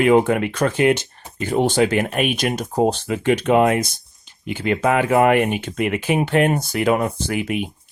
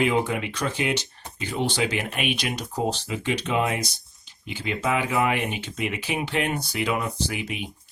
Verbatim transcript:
you're going to be crooked. You could also be an agent, of course, for the good guys. You could be a bad guy and you could be the kingpin, so you don't obviously be